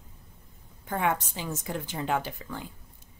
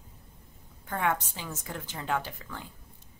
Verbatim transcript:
perhaps things could have turned out differently.